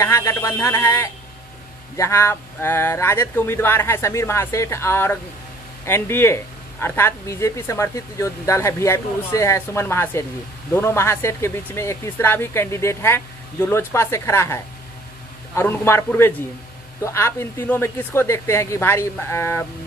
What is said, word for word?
यहाँ गठबंधन है, जहाँ राजद के उम्मीदवार हैं समीर महासेठ और एनडीए अर्थात बीजेपी समर्थित जो दल है वीआईपी उससे है सुमन महासेठ जी। दोनों महासेठ के बीच में एक तीसरा भी कैंडिडेट है जो लोजपा से खड़ा है, अरुण कुमार पूर्वे जी। तो आप इन तीनों में किसको देखते हैं कि भारी